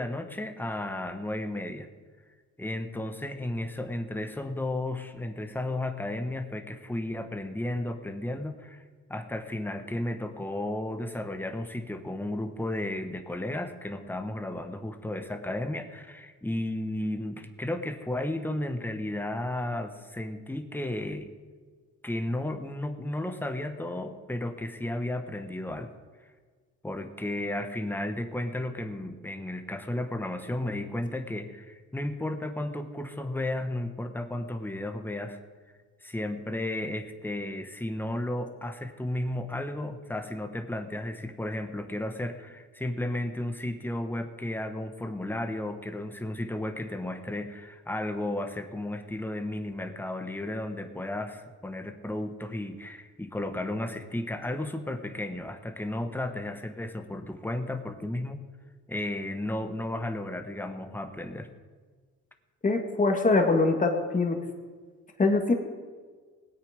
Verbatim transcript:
la noche a nueve y media. Entonces, en eso, entre esos dos, entre esas dos academias fue que fui aprendiendo, aprendiendo, hasta el final que me tocó desarrollar un sitio con un grupo de, de colegas que nos estábamos graduando justo de esa academia. Y creo que fue ahí donde en realidad sentí que, que no, no, no lo sabía todo, pero que sí había aprendido algo. Porque al final de cuentas, lo que m- en el caso de la programación me di cuenta que no importa cuántos cursos veas, no importa cuántos videos veas, siempre este, si no lo haces tú mismo algo, o sea, si no te planteas decir, por ejemplo, quiero hacer simplemente un sitio web que haga un formulario, quiero hacer un sitio web que te muestre algo, hacer como un estilo de mini mercado libre donde puedas poner productos y, y colocarlo en una cestica, algo súper pequeño, hasta que no trates de hacer eso por tu cuenta, por ti mismo, eh, no, no vas a lograr, digamos, aprender. ¿Qué fuerza de voluntad tienes? Es decir,